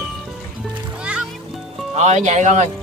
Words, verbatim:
Thôi ở nhà đi con ơi.